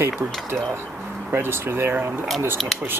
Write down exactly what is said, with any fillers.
paper uh, register there. I'm, I'm just going to push